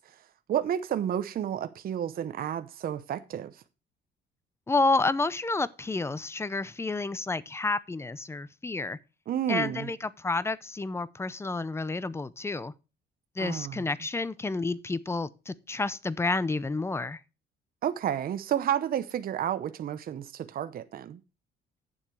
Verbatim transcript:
What makes emotional appeals in ads so effective? Well, emotional appeals trigger feelings like happiness or fear, and they Mm. make a product seem more personal and relatable too. This Ah, connection can lead people to trust the brand even more. okay. So how do they figure out which emotions to target then?